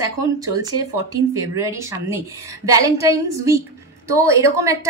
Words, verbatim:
এখন চলছে fourteen February, সামনে ভ্যালেন্টাইন্স উইক, তো এরকম একটা